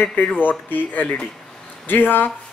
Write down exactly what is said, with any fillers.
वाट की एलईडी। जी हाँ,